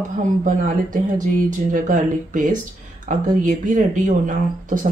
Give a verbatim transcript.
अब हम बना लेते हैं जी जिंजर गार्लिक पेस्ट। अगर ये भी रेडी हो ना तो